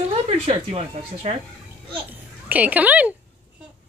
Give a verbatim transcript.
The leopard shark. Do you want to touch the shark? Yes. Okay, come on.